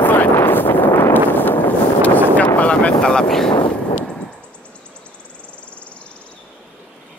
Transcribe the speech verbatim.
Noin. Sitten käppäillään mettän läpi.